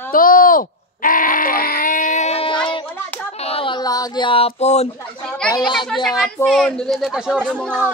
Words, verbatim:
Two. Eh! Wala gyapon. Wala gyapon. Dili na ka sure mga